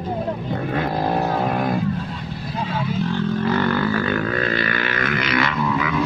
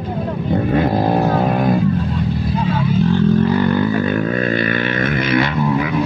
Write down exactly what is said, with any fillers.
(no speech)